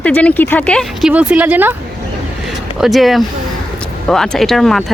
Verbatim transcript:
জানি কি থাকে, কি বলছিলা যেন ও যে, ও আচ্ছা এটার মাথা